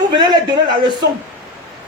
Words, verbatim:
Vous venez leur donner la leçon.